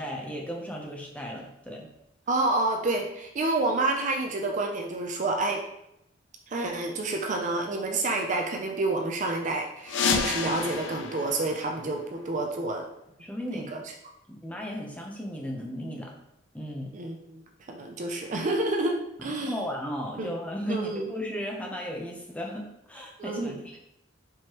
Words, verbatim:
哎，也跟不上这个时代了。对，哦哦，对，因为我妈她一直的观点就是说，哎，嗯，就是可能你们下一代肯定比我们上一代就是了解的更多，所以他们就不多做说明你那个，你妈也很相信你的能力了。嗯，嗯，可能就是，好玩哦，就嗯你的故嗯事还蛮有意思的，很喜欢嗯。听。